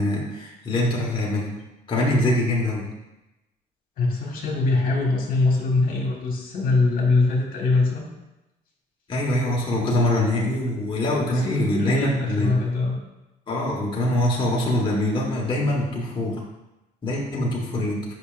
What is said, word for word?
اللي انتر هتعمله. كمان انزاجي جامد قوي. انا بصراحه شايفه بيحاول اصلا يوصلوا النهائي برضو السنه اللي قبل اللي فاتت تقريبا، صح؟ ايوه ايوه، وصلوا كذا مره نهائي، ولا وكمان وصلوا ايه دايما. البلينات اخر واحد اه. اه وكمان وصلوا وصلوا دايما دايما توب فور. دايما توب فور.